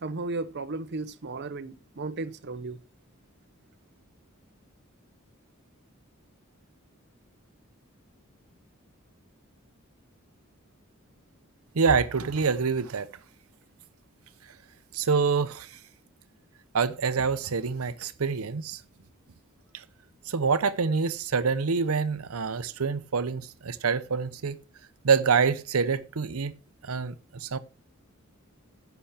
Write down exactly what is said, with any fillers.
Somehow your problem feels smaller when mountains surround you. Yeah, I totally agree with that. So, uh, as I was sharing my experience, so what happened is suddenly when uh, student falling started falling sick, the guide said to eat uh, some